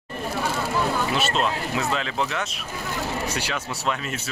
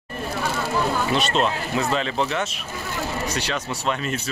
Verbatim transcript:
Ну что, мы сдали багаж. Сейчас мы с вами и все.